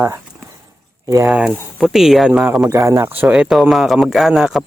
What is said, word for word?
Ayan, puti yan mga kamag-anak. So ito mga kamag-anak,